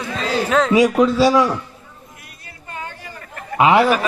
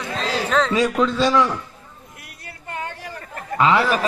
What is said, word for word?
ನೀ ಕುಡಿತೇನು ಆಗ